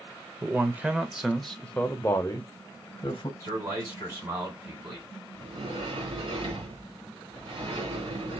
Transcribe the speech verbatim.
But one cannot sense without a body. Therefore... Sir Leicester smiled feebly.